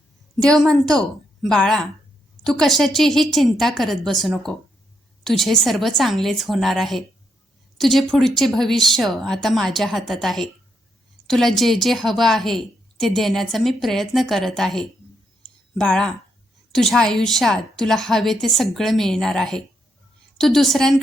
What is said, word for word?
देव म्हणतो, बाळा, तू कशाचीही चिंता करत बसू नको. तुझे सर्व चांगलेच होणार आहे. तुझे पुढचे भविष्य आता माझ्या हातात आहे. तुला जे जे हवं आहे ते देण्याचा मी प्रयत्न करत आहे. बाळा, तुझ्या आयुष्यात तुला हवे ते सगळं मिळणार आहे. तू दुसऱ्यांकडे